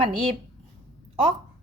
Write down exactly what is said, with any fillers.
มันอีบออก